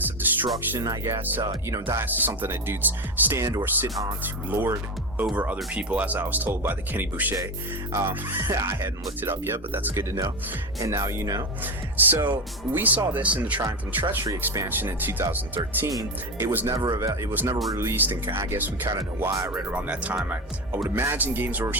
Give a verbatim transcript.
of destruction, I guess. Uh, you know, that's something that dudes stand or sit on to lord over other people, as I was told by the Kenny Boucher. Um, I hadn't looked it up yet, but that's good to know. And now you know. So we saw this in the Triumph and Treachery expansion in two thousand thirteen. It was never it was never released, and I guess we kind of know why. Right around that time, I, I would imagine Games Workshop